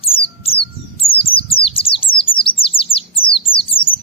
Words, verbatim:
(no speech)